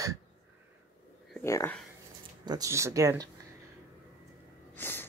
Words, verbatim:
Yeah, that's just, again,